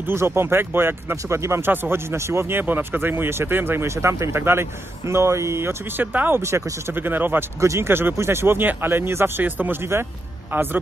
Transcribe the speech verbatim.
dużo pompek, bo jak na przykład nie mam czasu chodzić na siłownię, bo na przykład zajmuję się tym, zajmuję się tamtym i tak dalej. No i oczywiście dałoby się jakoś jeszcze wygenerować godzinkę, żeby pójść na siłownię, ale nie zawsze jest to możliwe, a zrobić